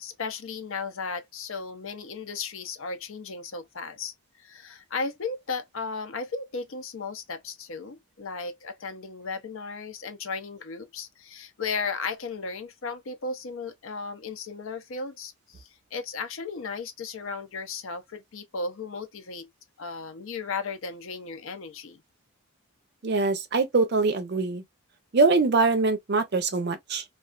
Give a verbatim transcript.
especially now that so many industries are changing so fast. I've been th- um I've been taking small steps too, like attending webinars and joining groups where I can learn from people simil- um, in similar fields. It's actually nice to surround yourself with people who motivate um, you rather than drain your energy. Yes, I totally agree. Your environment matters so much.